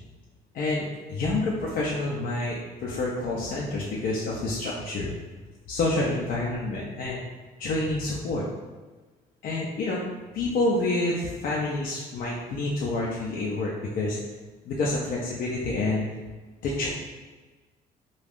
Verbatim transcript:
And younger professionals might prefer call centers because of the structure, social environment, and training support. And you know, people with families might lean toward V A work because because of flexibility and the ch-